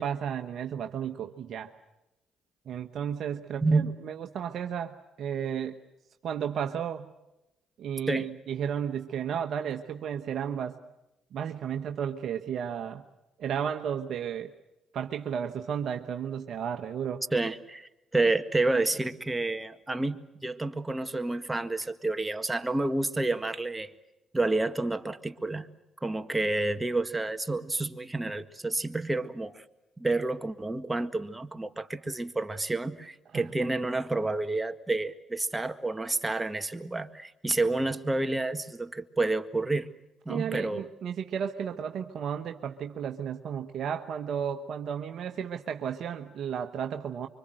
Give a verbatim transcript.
pasa a nivel subatómico y ya. Entonces creo que me gusta más esa. Eh, cuando pasó y sí. dijeron es que no, dale, es que pueden ser ambas. Básicamente a todo el que decía era bandos de partícula versus onda y todo el mundo se daba re duro. Sí, te, te iba a decir que a mí yo tampoco no soy muy fan de esa teoría. O sea, no me gusta llamarle dualidad onda-partícula. Como que digo, o sea, eso, eso es muy general. O sea, sí prefiero como verlo como un quantum, ¿no? Como paquetes de información que tienen una probabilidad de, de estar o no estar en ese lugar. Y según las probabilidades es lo que puede ocurrir, ¿no? Sí, pero ni, ni siquiera es que lo traten como onda y partículas, sino es como que, ah, cuando, cuando a mí me sirve esta ecuación, la trato como